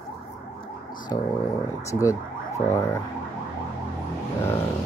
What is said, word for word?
so it's good for uh,